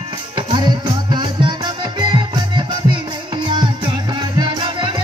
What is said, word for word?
(no speech)